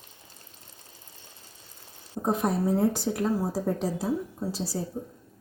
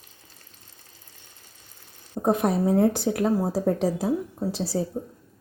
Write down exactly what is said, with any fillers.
ఒక five minutes ఇట్లా మూత పెట్టేద్దాం కొంచెం సేపు.